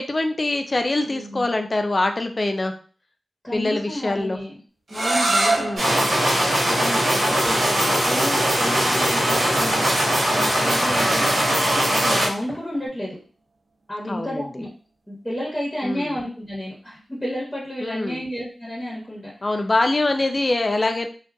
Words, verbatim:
ఎటువంటి చర్యలు హ్మ్. తీసుకోవాలంటారు ఆటల పైన పిల్లల విషయాల్లో? ఖచ్చితంగానండి. వాళ్ళని బయటికి హ్మ్. తీసుకెళ్ళాలి. వాళ్ళని ఆడిపించాలి. పిల్లలకి కొంతమంది చూస్తుంటే ఆహ్, ఏంటి అంటే అసలు గ్రౌండ్ కూడా ఉండట్లేదు. అది ఇంకా అవునండి. దారుణం. పిల్లలకైతే అన్యాయం హ్మ్. అనుకుంటా నేను. పిల్లల పట్ల వీళ్ళు హ్మ్. అన్యాయం చేస్తున్నారని అనుకుంటా. అవును. బాల్యం అనేది ఎ ఎలాగైనా